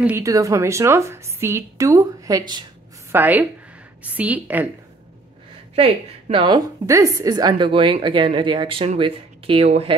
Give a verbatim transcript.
lead to the formation of C two H five C l. Right, now this is undergoing again a reaction with K O H